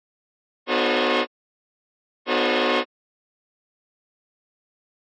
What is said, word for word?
(no speech)